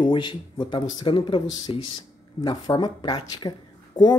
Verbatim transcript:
Hoje vou estar mostrando para vocês, na forma prática, como